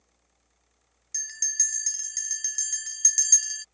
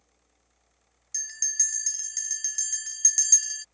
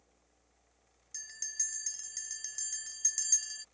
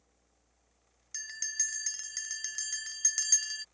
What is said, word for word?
(no speech)